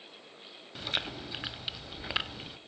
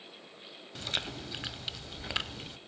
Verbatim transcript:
(no speech)